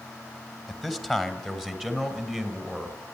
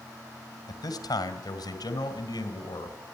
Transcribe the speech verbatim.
At this time there was a general Indian war.